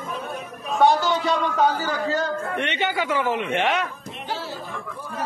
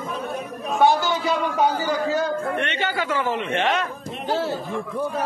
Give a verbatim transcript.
शांति रखिए, आप लोग शांति रखिए। एक क्या खतरा बोलो भैया।